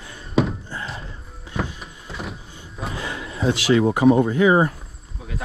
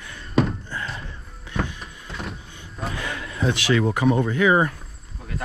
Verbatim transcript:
Let's see, we'll come over here.